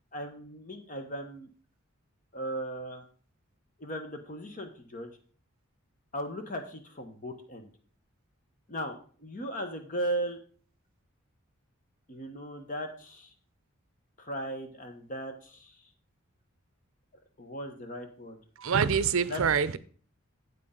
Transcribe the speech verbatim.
I'm mean if I'm uh, if I'm in the position to judge, I would look at it from both ends. Now, you as a girl, you know that pride and that was the right word. Why do you say That pride?